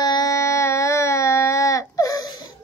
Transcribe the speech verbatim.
Uh...